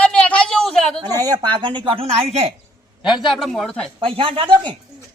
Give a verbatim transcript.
મેઠા જેવું છે તો અહીંયા પાગળ ની ચોઠું આવ્યું છે હેડ આપણે મોડું થાય પૈસા ચાલો કે